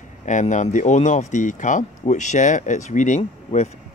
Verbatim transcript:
and um, the owner of the car would share its reading with